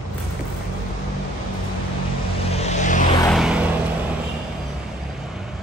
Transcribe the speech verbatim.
(no speech)